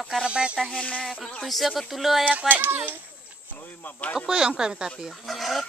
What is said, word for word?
Karabay tahena puisa ko tulo aya ko aja. Opo yang kami tapi ya.